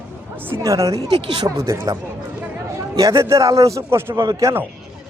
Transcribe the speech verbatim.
চিন্তা ভাবনা করি এটা কী শব্দ দেখলাম, এদের দ্বারা আল্লাহ রসুল কষ্ট পাবে কেন?